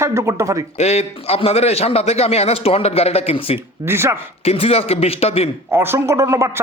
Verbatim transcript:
সাহায্য করতে পারি। এই আপনাদের এই সান্ডা থেকে আমি এনএস টু হান্ড্রেড গাড়িটা কিনছি। জি স্যার। কিনছি আজকে বিশটা দিন। অসংখ্য ধন্যবাদ।